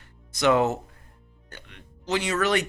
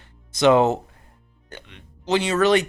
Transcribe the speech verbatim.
So when you really